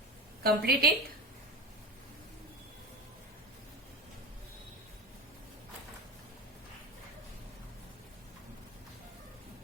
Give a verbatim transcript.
Complete it.